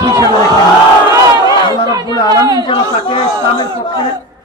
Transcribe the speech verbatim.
হিসেবে রেখে আল্লাহ রাব্বুল আলামিন যেন তাকে ইসলামের পক্ষে